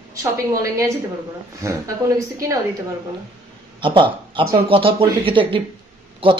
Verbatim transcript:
Shopping মলে নিয়ে যেতে পারবো না বা কোনো কিছু কিনাও দিতে পারবো না। আপা, আপনার কথা পরিপ্রেক্ষিতে একটি কথা